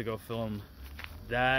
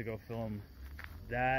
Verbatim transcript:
Go film that.